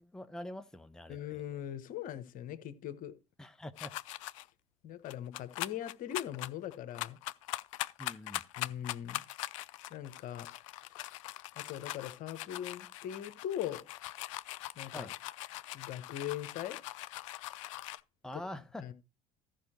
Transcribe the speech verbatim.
なれますもんね、あれって。うん、そうなんですよね、結局。だからもう勝手にやってるようなものだから、うん、うん、なんか、あとはだからサークルっていうと、なんか、はい、学園祭ああ、